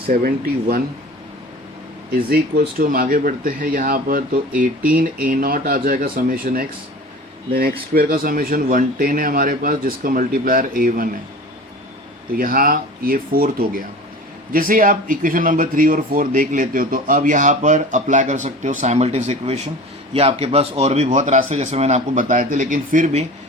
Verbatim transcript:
Seventy one is equals to, हम आगे बढ़ते हैं यहाँ पर, तो एटीन ए नॉट आ जाएगा summation x, then x square का समेशन वन टेन है हमारे पास जिसका मल्टीप्लायर ए वन है, तो यहाँ ये फोर्थ हो गया। जैसे ही आप इक्वेशन नंबर थ्री और फोर देख लेते हो तो अब यहाँ पर अप्लाई कर सकते हो साइमल्टेनियस इक्वेशन, या आपके पास और भी बहुत रास्ते जैसे मैंने आपको बताए थे, लेकिन फिर भी